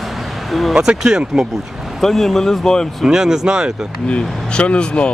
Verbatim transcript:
Оце Кент, мабуть. Та ні, ми не знаємо цього. Ні, не знаєте? Ні, ще не знав.